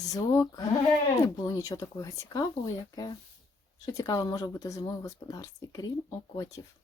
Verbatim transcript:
зв'язок. Не було нічого такого цікавого, яке... Що цікаво може бути в зимовому господарстві, крім окотів.